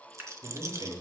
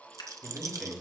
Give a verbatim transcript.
If anything,